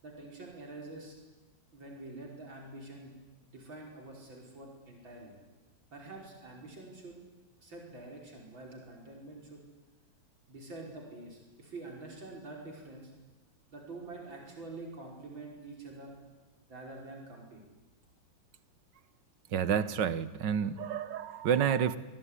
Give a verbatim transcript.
The tension arises when we let the ambition define our self worth entirely. Perhaps ambition should set direction while the contentment should decide the pace. If we understand that difference, the two might actually complement each other rather than compete. Yeah, that's right. And when I ref-